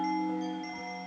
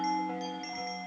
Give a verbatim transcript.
(no speech)